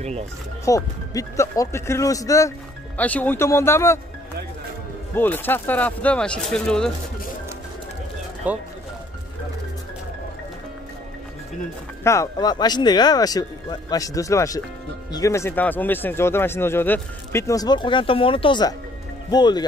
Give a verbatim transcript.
krilosi. Xo'p, bitta orqa krilosida ana shu o'ng tomondami? Bo'ldi, chap tarafida mana shu krilodi. Xo'p. Ha, mana shunday, ha, mana shu mana shu do'stlar, mana shu yigirma sent emas, o'n besh sent joyda, mana shunday joyda fitness bor, qolgan tomoni toza. Bo'ldi.